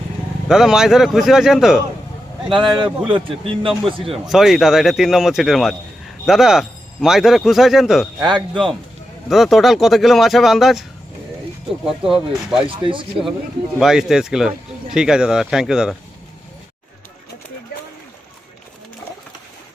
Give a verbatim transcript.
দাদা মাছ ধরে খুশি হয়েছেন তো? না না এটা ভুল হচ্ছে, তিন নম্বর সিটের মাছ। সরি দাদা, এটা তিন নম্বর সিটের মাছ। দাদা মাছ ধরে খুশি হয়েছেন তো? একদম। দাদা টোটাল কত কিলো মাছ হবে আন্দাজ? এই তো কত হবে, বাইশ তেইশ কিলো হবে। বাইশ তেইশ কিলো, ঠিক আছে দাদা, থ্যাংক ইউ দাদা।